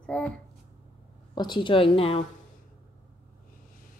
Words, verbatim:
So, what are you drawing now?